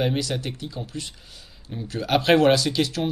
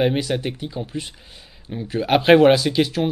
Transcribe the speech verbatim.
aimé sa technique en plus. Donc euh, après voilà, c'est question